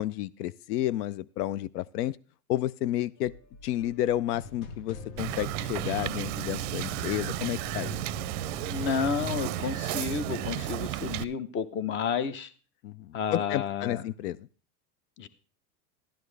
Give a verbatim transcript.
onde crescer, mas para onde ir para frente, ou você meio que é team leader é o máximo que você consegue chegar dentro dessa empresa, como é que tá isso? Não, eu consigo, eu consigo subir um pouco mais. Uhum. Quanto tempo você tá Ah, nessa empresa?